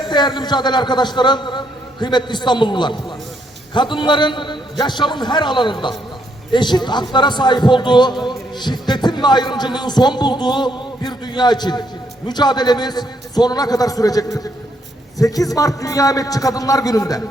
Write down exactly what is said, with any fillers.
Değerli mücadele arkadaşlarım, kıymetli İstanbullular, kadınların yaşamın her alanında eşit haklara sahip olduğu, şiddetin ve ayrımcılığın son bulduğu bir dünya için mücadelemiz sonuna kadar sürecektir. sekiz Mart Dünya Emekçi Kadınlar Günü'nde